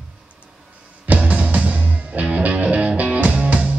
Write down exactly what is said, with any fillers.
(no speech)